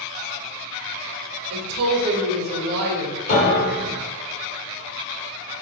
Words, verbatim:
I told him he was a liar.